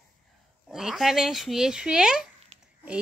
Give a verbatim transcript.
এখানে শুয়ে শুয়ে